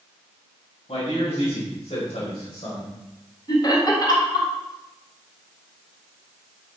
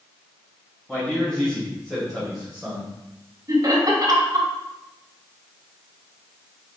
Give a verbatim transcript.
"My dear Zizi," said Tubby's son.